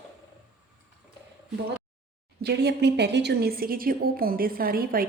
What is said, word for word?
बहुत ਜਿਹੜੀ ਆਪਣੀ ਪਹਿਲੀ ਚੁੰਨੀ ਸੀਗੀ ਜੀ ਉਹ ਪਾਉਂਦੇ ਸਾਰੇ ਵਾਈਟ